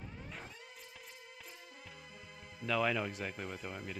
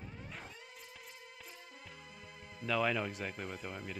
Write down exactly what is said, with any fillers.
No, I know exactly what they want me to